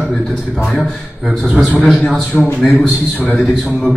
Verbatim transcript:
vous l'avez peut-être fait par ailleurs, euh, que ce soit sur la génération, mais aussi sur la détection de mots